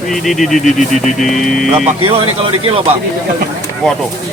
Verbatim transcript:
Berapa kilo ini kalau di kilo, Bang? Waduh.